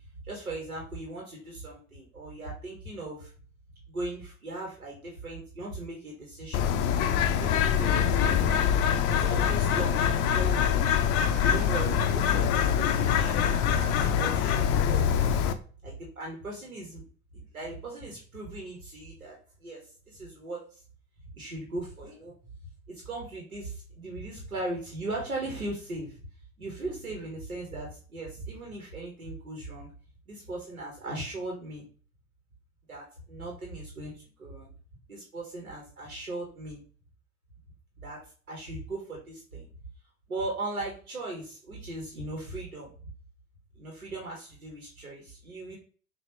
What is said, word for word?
Just for example, you want to do something, or you are thinking of going, you have like different, you want to make a decision. So this your your your your your opinion is what you should follow. Like the and the person is like the person is proving it to you that yes, this is what you should go for. You know, it comes with this with this clarity. You actually feel safe. You feel safe in the sense that yes, even if anything goes wrong, this person has assured me that nothing is going to go wrong. This person has assured me that I should go for this thing. But unlike choice, which is you know freedom, you know freedom has to do with choice. You